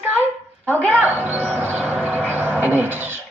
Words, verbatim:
Sky? I'll get out. N H.